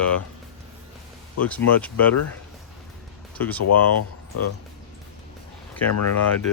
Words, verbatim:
Uh, looks much better. Took us a while. Uh, Cameron and I did.